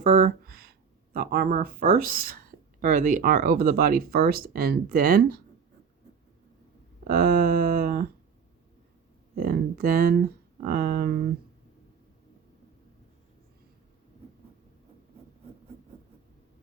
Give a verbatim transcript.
for the armor first, or the art over the body first, and then uh and then um